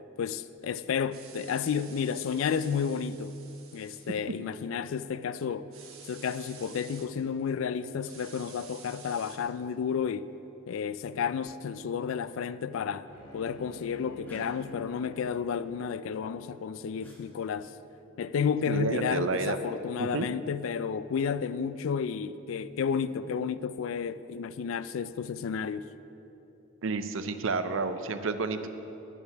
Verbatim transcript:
Pues espero, así, mira, soñar es muy bonito. Este, imaginarse este caso, estos casos hipotéticos siendo muy realistas, creo que nos va a tocar trabajar muy duro y eh, secarnos el sudor de la frente para poder conseguir lo que queramos, pero no me queda duda alguna de que lo vamos a conseguir, Nicolás. Me tengo que retirar desafortunadamente, pero cuídate mucho y qué, qué bonito, qué bonito fue imaginarse estos escenarios. Listo, sí, claro, Raúl, siempre es bonito.